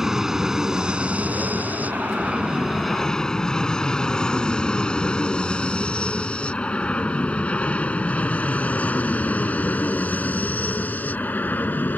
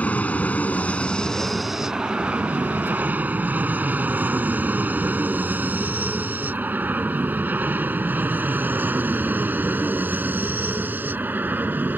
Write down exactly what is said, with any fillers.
(no speech)